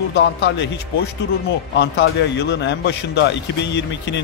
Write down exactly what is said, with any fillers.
Burada Antalya hiç boş durur mu? Antalya yılın en başında iki bin yirmi ikinin